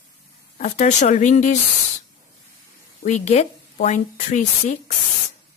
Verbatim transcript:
After solving this, we get zero point three six